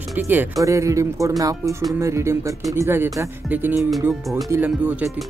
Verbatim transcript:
ठीक है। और ये रिडीम कोड मैं आपको शुरू में रिडीम करके दिखा देता, लेकिन ये वीडियो बहुत ही लंबी हो जाती